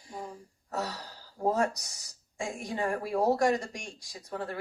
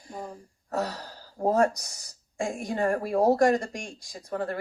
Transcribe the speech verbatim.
Um, uh, what's, you know, we all go to the beach. It's one of the